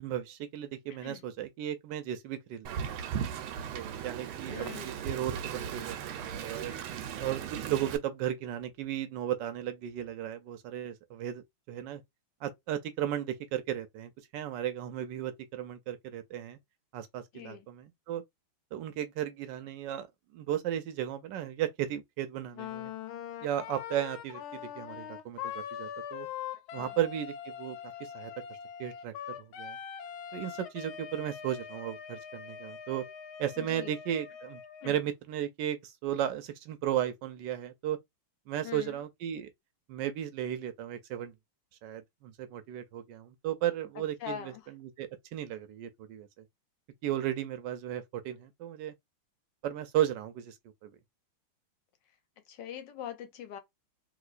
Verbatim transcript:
भविष्य के लिए देखिए मैंने सोचा है कि एक मैं जेसीबी खरीद लूँगा। तो क्या है कि अभी देखिए रोड तो बनती है और और कुछ लोगों के तब घर गिराने की भी नौबत आने लग गई है लग रहा है। बहुत सारे अवैध जो है ना अत अतिक्रमण देखिए करके रहते हैं। कुछ हैं हमारे गाँव में भी वो अतिक्रमण करके रहते हैं आस-पास के जी। इलाकों में। तो तो उनके घर गिराने या बहुत सारी ऐसी जगहों पे ना या खेती खेत बनाने में या आपदाएँ आती रहती है देखिए हमारे इलाकों में तो काफ़ी ज़्यादा। तो वहाँ पर भी देखिए वो काफ़ी सहायता कर सकती है, ट्रैक्टर हो गया। तो इन सब चीज़ों के ऊपर मैं सोच रहा हूँ अब खर्च करने का। तो ऐसे में जी। देखिए अम, मेरे हुँ, मित्र ने देखिए एक सोलह सिक्सटीन प्रो आईफ़ोन लिया है, तो मैं सोच हुँ। रहा हूँ कि मैं भी ले ही लेता हूँ एक सेवन शायद, उनसे मोटिवेट हो गया हूँ। तो पर वो देखिए अच्छा। इन्वेस्टमेंट मुझे अच्छी नहीं लग रही है थोड़ी वैसे, क्योंकि ऑलरेडी मेरे पास जो है फ़ोर्टीन है, तो मुझे पर मैं सोच रहा हूँ कुछ इसके ऊपर भी। अच्छा, ये तो बहुत अच्छी बात